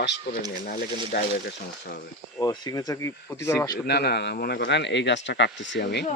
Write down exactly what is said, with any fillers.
Pass করে নিয়ে, নাহলে কিন্তু ড্রাইভারের সমস্যা হবে। ও সিগনেচার কি প্রতিবার না না না মনে করেন এই গাছটা কাটতেছি আমি,